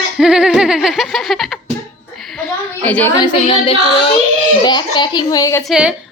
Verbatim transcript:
এই যে এখানে সিমরানদের পুরো ব্যাগ প্যাকিং হয়ে গেছে।